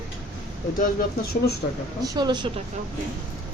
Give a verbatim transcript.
এটা আসবে আপনার ষোলোশো টাকা। ষোলোশো টাকা, ওকে।